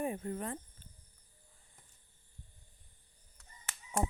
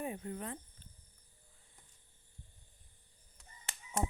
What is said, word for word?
everyone.